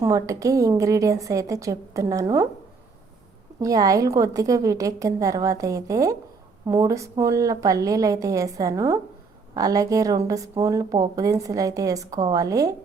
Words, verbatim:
మట్టుకి ఇంగ్రీడియంట్స్ అయితే చెప్తున్నాను. ఈ ఆయిల్ కొద్దిగా వీటెక్కిన తర్వాత అయితే మూడు స్పూన్ల పల్లీలు అయితే వేసాను. అలాగే రెండు స్పూన్లు పోపు దినుసులు అయితే వేసుకోవాలి.